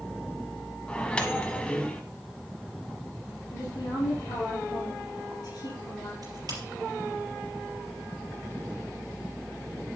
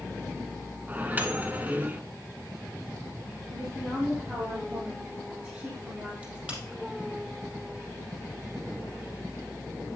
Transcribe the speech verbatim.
It is beyond the power of woman to keep from life.